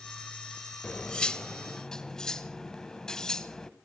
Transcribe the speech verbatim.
(no speech)